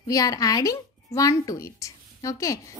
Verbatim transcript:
we are adding one to it. Okay,